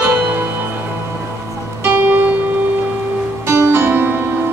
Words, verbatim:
(no speech)